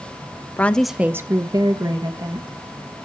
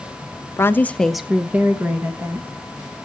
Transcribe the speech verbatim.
Bronte's face grew very grave at that.